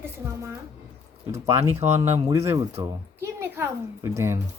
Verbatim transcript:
মামা একটু পানি খাওয়ার না মুড়ি দেবো তো কেমনে খাও ওই দেন